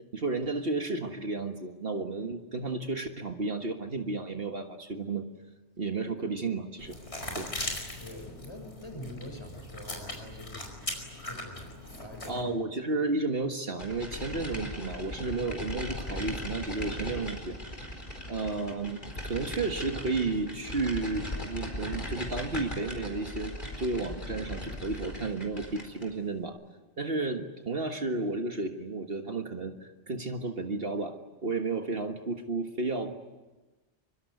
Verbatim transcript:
你说人家的就业市场是这个样子，那我们跟他们的就业市场不一样，就业环境不一样，也没有办法去跟他们，也没有什么可比性嘛，其实。对，那那你有没有想着说，啊，我其实一直没有想，因为签证的问题嘛，我甚至没有我没有去考虑怎么样解决我签证的问题。呃，可能确实可以去你可能就是当地北美的一些就业网站上去投一投，看有没有可以提供签证吧。但是同样是我这个水平，我觉得他们可能更倾向从本地招吧。我也没有非常突出，非要